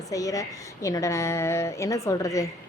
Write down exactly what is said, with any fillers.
செய்கிற என்னோட என்ன சொல்கிறது